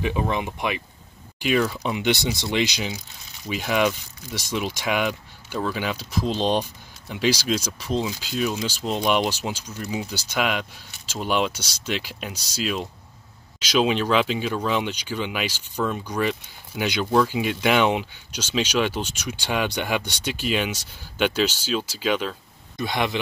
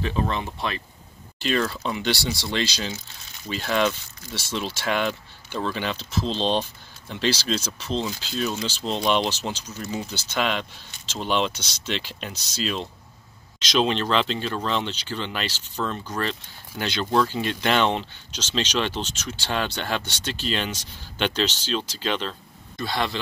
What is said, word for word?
bit around the pipe. Here on this insulation, we have this little tab that we're going to have to pull off. And basically it's a pull and peel, and this will allow us, once we remove this tab, to allow it to stick and seal. Make sure when you're wrapping it around that you give it a nice firm grip, and as you're working it down, just make sure that those two tabs that have the sticky ends, that they're sealed together. You have it